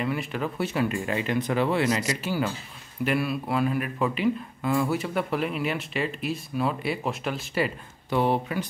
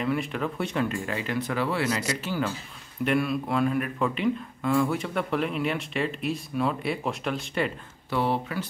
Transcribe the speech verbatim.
Prime Minister of which country? Right answer of United Kingdom. Then one hundred fourteen, uh, which of the following Indian state is not a coastal state? So friends,